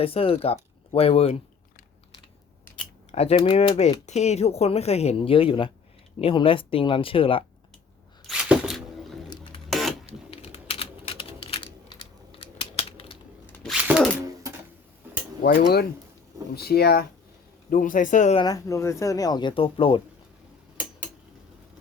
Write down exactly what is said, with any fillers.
เซอร์กับไวเวิร์นอาจจะมีเบสที่ทุกคนไม่เคยเห็นเยอะอยู่นะนี่ผมได้สติงลันเชอร์ละไวเวิร์นผมเชียร์ดูมไซเซอร์กันนะดูมไซเซอร์นี่ออกจากตัวโปรด